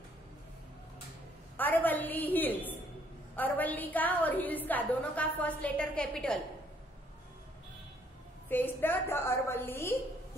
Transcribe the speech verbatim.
Aravalli hills, Aravalli का और hills का दोनों का first letter capital. Face the Aravalli